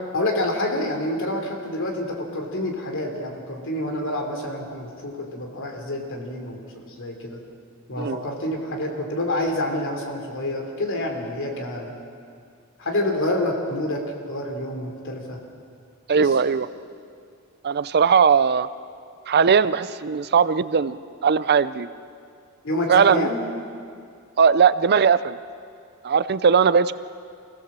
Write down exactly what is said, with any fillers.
اقول لك على حاجه، يعني يمكن انا حتى دلوقتي انت فكرتني بحاجات، يعني فكرتني وانا بلعب مثلا كونغ فو كنت ببقى رايح ازاي التمرين ومش ازاي كده، امم وفكرتني بحاجات كنت ببقى عايز اعملها مثلا وأنا صغير كده، يعني اللي هي كحاجه بتغير لك مودك، بتغير اليوم مختلفه ايوه بس. ايوه. انا بصراحه حاليا بحس ان صعب جدا اتعلم حاجه جديده. يومك زحمه وفعلا يعني. آه لا، دماغي قفلت. عارف انت، لو انا بقيت